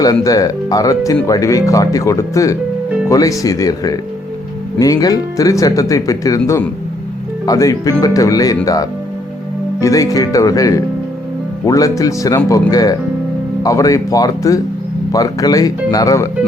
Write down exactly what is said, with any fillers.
அந்த அறத்தின் வடிவை காட்டி கொடுத்து கொலை செய்தீர்கள். நீங்கள் திருச்சட்டத்தை பெற்றிருந்தும் அதை பின்பற்றவில்லை என்றார். இதை கேட்டவர்கள் உள்ளத்தில் சினம் பொங்க அவரை பார்த்து பற்களை நர